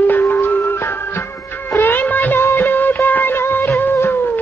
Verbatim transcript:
(no speech)